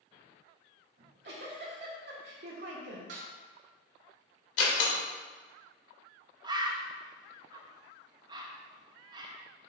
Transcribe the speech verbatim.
(no speech)